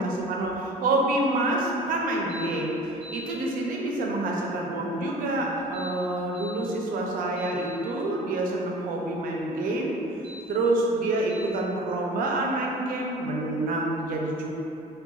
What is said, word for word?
Soekarno. Hobi Mas kan main game. Itu di sini bisa menghasilkan uang juga. Uh, dulu siswa saya itu dia senang hobi main game, terus dia ikutan perlombaan main game, menang jadi juara.